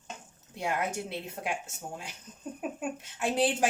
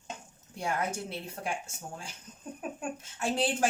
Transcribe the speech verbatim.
But yeah, I did nearly forget this morning. I made my